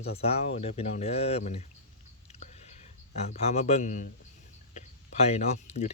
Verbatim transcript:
เศร้าๆเด้อพี่น้องเด้อมันนี่อ่าพามาเบิ่งไผ่เนาะอยู่